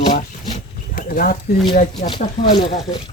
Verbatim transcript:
রাত্রি একটার সময় লোক আছে